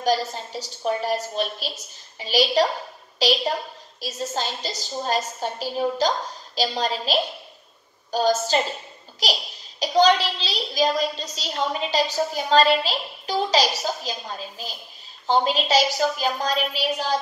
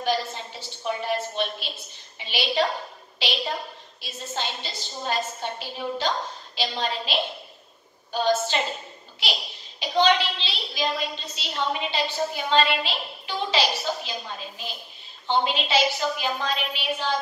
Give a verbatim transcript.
by the scientist called as Wilkins, and later Tatum is the scientist who has continued the mRNA uh, study. Okay. Accordingly, we are going to see how many types of mRNA? Two types of mRNA. How many types of mRNAs are